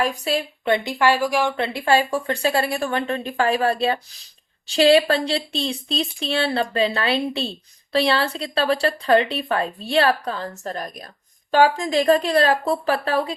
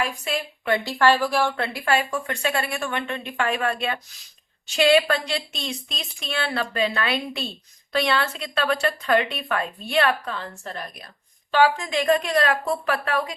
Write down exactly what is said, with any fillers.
Five से twenty five हो गया और ट्वेंटी फाइव को फिर से करेंगे तो वन ट्वेंटी फाइव आ गया। छह पंजे तीस, तीस तिया नब्बे, नाइन्टी, तो यहाँ से कितना बचा थर्टी फाइव, ये आपका आंसर आ गया। तो आपने देखा कि अगर आपको पता हो कि